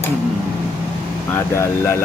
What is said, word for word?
Hmm, ada